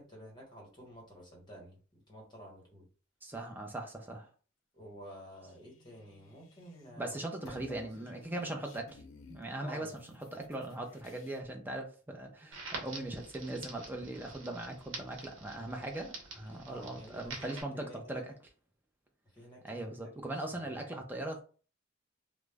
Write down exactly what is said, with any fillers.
انت هناك على طول مطره، صدقني بتمطر على طول. صح آه، صح صح صح. وايه تاني ممكن بس الشنطه تبقى خفيفه يعني، م- كده كده مش هنحط اكل يعني، اهم حاجه بس اه مش هنحط اكل ولا نحط الحاجات دي، عشان انت عارف آه، امي مش هتسيبني، لازم هتقول لي لا خد ده معاك خد ده معاك، لا ما اهم حاجه آه، اقول اه لمامت- آه، ما لان تخليش في مامتك تحط هناك لك اكل. في هناك ايوه كمية بالظبط، اكل وكمان اصلا الاكل على رهيبة. الطياره